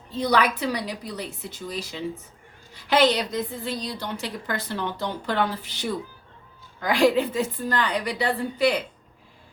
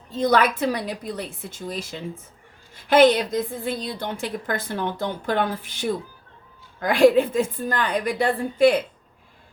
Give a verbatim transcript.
You like to manipulate situations. Hey, if this isn't you, don't take it personal. Don't put on the shoe. All right? If it's not, if it doesn't fit.